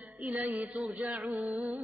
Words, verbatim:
إليه ترجعون